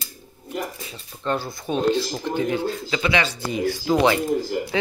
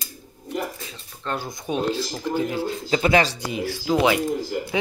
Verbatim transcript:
Сейчас покажу в холке, сколько ты весишь. Да подожди, стой. Ты